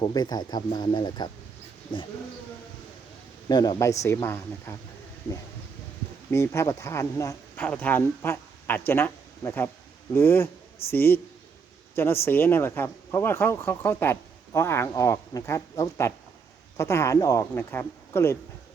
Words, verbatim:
ผมไปถ่ายทำมานั่นแหละครับเนี่ยนี่นใบเสมานะครับเนี่ยมีพระประธานนะพระประธานพระอัจฉนะนะครับหรือศรีจนเสนั่นแหละครับเพราะว่าเขาเขาเขาตัดออ่างออกนะครับแล้วตัดททหารออกนะครับก็เลย